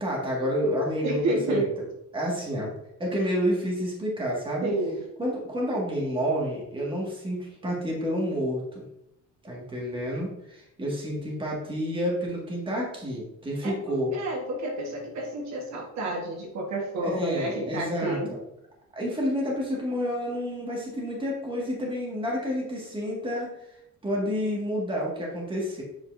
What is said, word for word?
Tá, tá, agora eu animei o pensamento. É assim, ó. É que é meio difícil explicar, sabe? Sim. Quando, quando alguém morre, eu não sinto empatia pelo morto, tá entendendo? Eu sinto empatia pelo quem tá aqui, quem É, por, ficou. é porque a pessoa que vai sentir a saudade de qualquer forma, né? Quem É, tá aqui. exato. Infelizmente a pessoa que morreu, ela não vai sentir muita coisa e também nada que a gente sinta pode mudar o que acontecer.